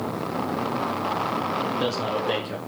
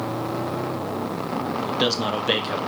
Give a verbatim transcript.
Does not obey Captain